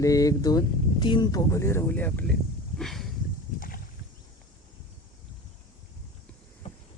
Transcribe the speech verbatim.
एक दोन तीन पोगले रवले आपले.